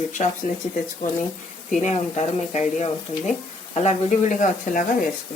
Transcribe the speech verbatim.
Shops నుంచి తెచ్చుకొని తినే ఉంటారు, మీకు ఐడియా ఉంటుంది. అలా విడివిడిగా వచ్చేలాగా వేసుకోండి.